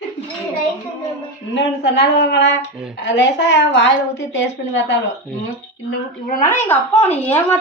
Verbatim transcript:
இன்னொன்னு சொன்னாலும் லேசா வாயில ஊத்தி டேஸ்ட் பண்ணி பார்த்தாலும் இவ்வளவு நாள் எங்க அப்பா அவனை ஏமா